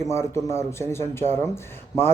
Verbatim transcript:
మారుతున్నారు. శని సంచారం మా